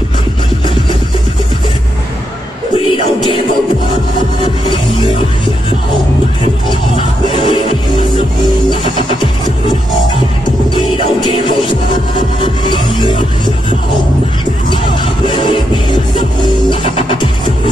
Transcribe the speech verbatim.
We don't give a fuck. We don't give a fuck.